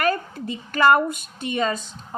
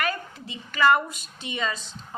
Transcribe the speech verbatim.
wiped the clouds' tears